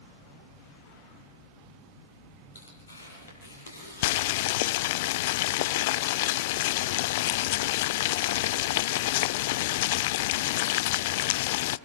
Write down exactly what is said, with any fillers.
(no speech)